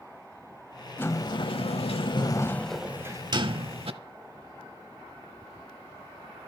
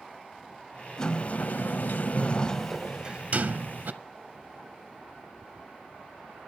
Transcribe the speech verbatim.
(no speech)